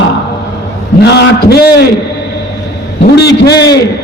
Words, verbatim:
না খেয়ে মুড়ি খেয়ে